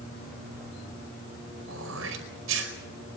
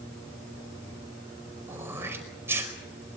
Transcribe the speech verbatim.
(no speech)